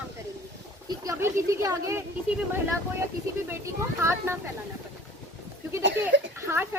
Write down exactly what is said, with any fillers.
काम करेंगे कि कभी किसी के आगे किसी भी महिला को या किसी भी बेटी को हाथ ना फैलाना पड़े, क्योंकि देखिए हाथ